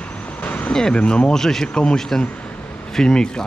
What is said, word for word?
Nie wiem, no może się komuś ten filmik